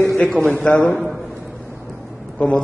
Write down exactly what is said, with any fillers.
He comentado como